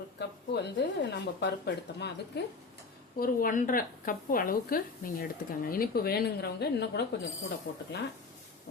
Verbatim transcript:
ஒரு கப்பு வந்து நம்ம பருப்பு எடுத்தோமா அதுக்கு ஒரு ஒன்றரை கப்பு அளவுக்கு நீங்கள் எடுத்துக்கோங்க. இனிப்பு வேணுங்கிறவங்க இன்னும் கூட கொஞ்சம் கூட போட்டுக்கலாம்.